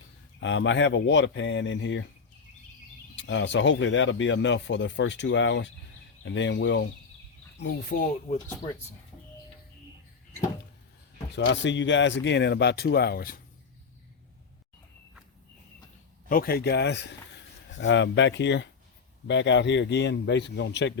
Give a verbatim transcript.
Um, I have a water pan in here, uh, so hopefully that'll be enough for the first two hours, and then we'll move forward with the spritzing. So I'll see you guys again in about two hours. Okay guys, um, back here, back out here again, basically gonna check the